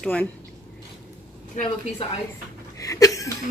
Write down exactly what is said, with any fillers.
One. Can I have a piece of ice?